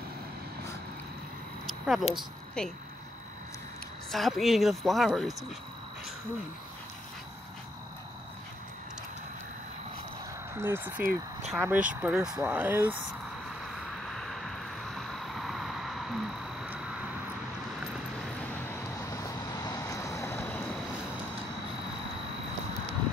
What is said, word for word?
Rebels, hey. Stop eating the flowers. Tree. And there's a few cabbage butterflies.